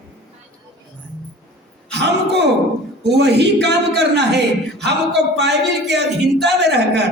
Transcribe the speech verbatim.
हमको वही काम करना है, हमको बाइबिल के अधीनता में रहकर